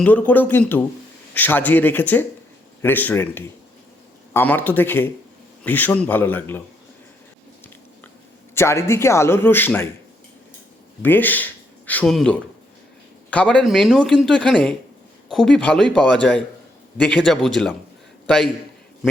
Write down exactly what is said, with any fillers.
সুন্দর করেও কিন্তু সাজিয়ে রেখেছে রেস্টুরেন্টটি। আমার তো দেখে ভীষণ ভালো লাগলো। চারিদিকে আলোর রোশনাই, বেশ সুন্দর। খাবারের মেনুও কিন্তু এখানে খুবই ভালোই পাওয়া যায় দেখে যা বুঝলাম, তাই